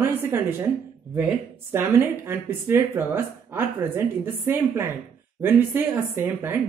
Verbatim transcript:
is a condition where staminate and pistillate flowers are present in the same plant. When we say a same plant,